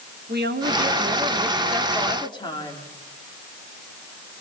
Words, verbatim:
We only get more rich stuff all the time.